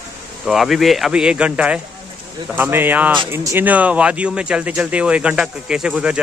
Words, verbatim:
तो अभी भी अभी एक घंटा है, तो हमें यहाँ इन इन वादियों में चलते चलते वो एक घंटा कैसे गुजर जाए